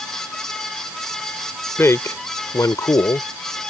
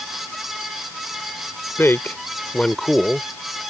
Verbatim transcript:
Fake, when cool.